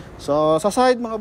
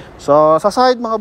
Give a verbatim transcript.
So sa side mga